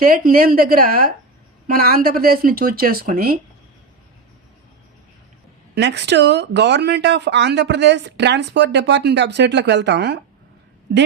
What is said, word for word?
State name దగ్గర మన ఆంధ్రప్రదేశ్ని చూజ్ చేసుకుని next government of Andhra Pradesh transport department వెబ్సైట్లోకి వెళ్తాం.